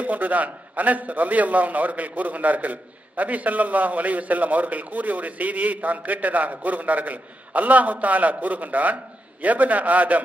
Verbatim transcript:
போன்றுதான் அனஸ் ரலியல்லாஹு அன்ஹு அவர்கள் கூறுகின்றார்கள், நபி ஸல்லல்லாஹு அலைஹி வஸல்லம் அவர்கள் கூறிய ஒரு செய்தியை தான் கேட்டதாக கூறுகின்றார்கள். அல்லாஹ் தஆலா கூறுகின்றான், யப்ன ஆதம்